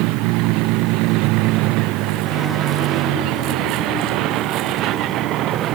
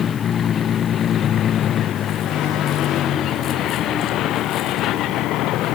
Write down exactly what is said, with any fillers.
(no speech)